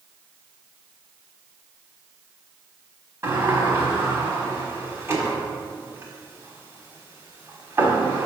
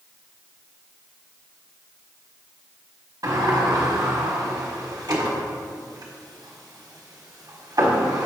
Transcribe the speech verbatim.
(no speech)